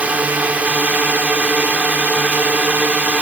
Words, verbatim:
(no speech)